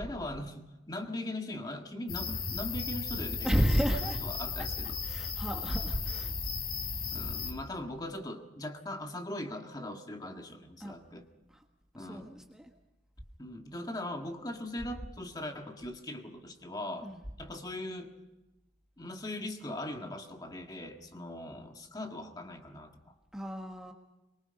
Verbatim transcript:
間はあの南米系の人には君南南米系の人だよねってことはあったんですけど、はうん、まあ多分僕はちょっと若干浅黒い肌をしてるからでしょうね、おそらく。うん、そうなんですね。うん、でもただまあ僕が女性だとしたらやっぱ気をつけることとしては、うん、やっぱそういう、まあ、そういうリスクがあるような場所とかでそのスカートは履かないかなとか。あ